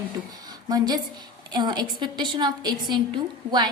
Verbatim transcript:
into म्हणजेच expectation of x into Y